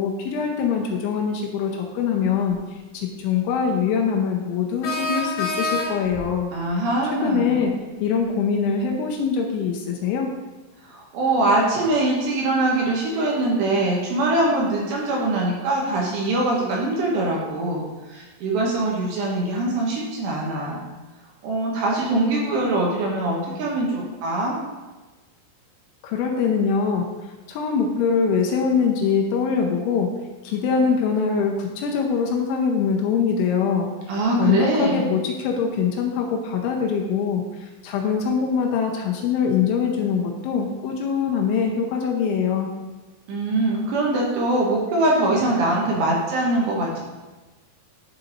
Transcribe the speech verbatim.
필요할 때만 조정하는 식으로 접근하면 집중과 유연함을 모두 챙길 수 있으실 거예요. 아하. 최근에 이런 고민을 해보신 적이 있으세요? 어, 아침에 일찍 일어나기를 시도했는데 주말에 한번 늦잠 자고 나니까 다시 이어가기가 힘들더라고. 일관성을 유지하는 게 항상 쉽진 않아. 어, 다시 동기부여를 얻으려면 어떻게 하면 좋을까? 그럴 때는요, 처음 목표를 왜 세웠는지 떠올려 보고 기대하는 변화를 구체적으로 상상해 보면 도움이 돼요. 아, 완벽하게 그래? 못 지켜도 괜찮다고 받아들이고 작은 성공마다 자신을 인정해 주는 것도 꾸준함에 효과적이에요. 음, 그런데 또 목표가 더 이상 나한테 맞지 않는 것 같아.